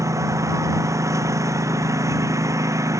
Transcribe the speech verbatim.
(no speech)